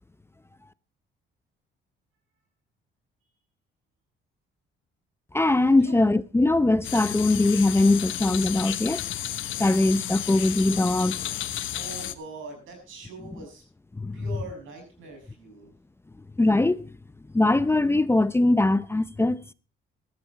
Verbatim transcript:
And uh, you know which cartoon we haven't talked about yet? Courage the Cowardly Dog. Oh god, that show was pure nightmare fuel. Right? Why were we watching that as kids?